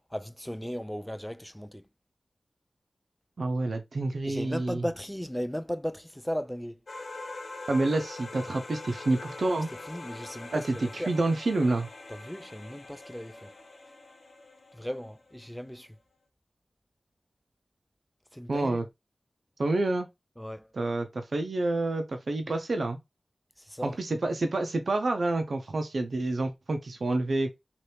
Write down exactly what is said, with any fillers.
A vite sonné, on m'a ouvert direct et je suis monté. Ah ouais, la Et j'avais même pas de dinguerie. batterie, je n'avais même pas de batterie, c'est ça la dinguerie. Ah, mais là, si t'attrapais, c'était fini pour toi, hein. C'était fini, mais je sais même pas Ah, ce qu'il t'étais allait faire. cuit dans le film, là. T'as vu? Je savais même pas ce qu'il allait faire. Vraiment, hein. Et j'ai jamais su. C'était une Bon, dinguerie. euh, tant mieux, hein. Ouais, T'as, t'as failli, euh, t'as failli passer, là, hein. c'est En ça. plus, c'est pas, c'est pas, c'est pas rare, hein, qu'en France, il y a des enfants qui sont enlevés